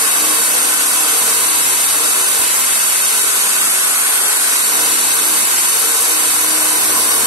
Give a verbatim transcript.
(no speech)